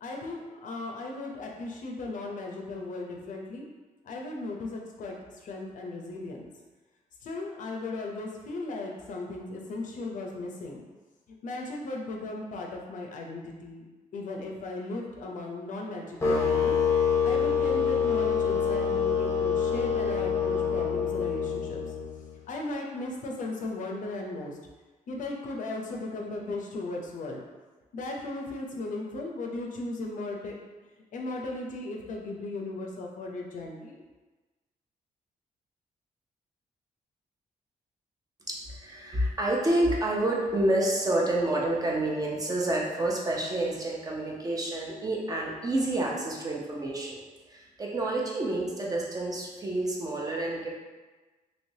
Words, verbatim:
I think uh, I would appreciate the non magical world differently. I would notice its quiet strength and resilience. Still, I would always feel like something essential was missing. Magic would become part of my identity. Even if I lived among non magical people, I would carry that knowledge inside me. It would shape when I approach problems and relationships. I might miss the sense of wonder and most, yet I could also become the bridge towards world. That role feels meaningful. Would you choose immorta- immortality if the Ghibli universe offered it gently? I think I would miss certain modern conveniences at first, especially instant communication e- and easy access to information. Technology makes the distance feel smaller and